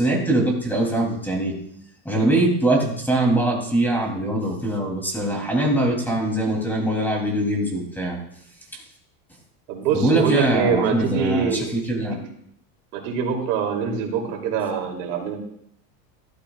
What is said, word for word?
انت نضجت الاول فعلا كنت يعني اغلبيه وقت كنت فعلا بقعد فيه العب رياضه وكده، بس حاليا بقى بقيت فعلا زي ما قلت لك بقعد العب فيديو جيمز وبتاع. طب بص، بقول لك بقول ايه لك يا ايه، ما محمد، انا تيجي شكلي كده. ما تيجي بكره ننزل بكره كده نلعب لنا.